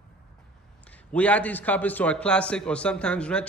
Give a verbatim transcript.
We add these carpets to our classic or sometimes retro